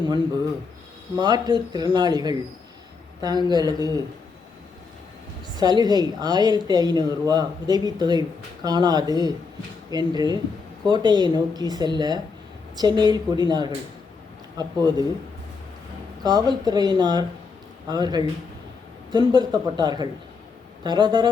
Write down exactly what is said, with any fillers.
முன்பு மாற்றுத்திறனாளிகள் தங்களது சலுகை ஆயிரத்தி ஐநூறு ரூபா உதவித்தொகை காணாது என்று கோட்டையை நோக்கி செல்ல சென்னையில் கூடினார்கள். அப்போது காவல்துறையினர் அவர்கள் துன்புறுத்தப்பட்டார்கள். தரதர